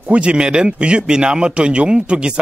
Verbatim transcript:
kuji meɗen yuɓɓinama to jum to gisa